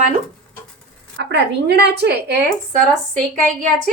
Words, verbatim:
આપણા રીંગણા છે એ સરસ શેકાઈ ગયા છે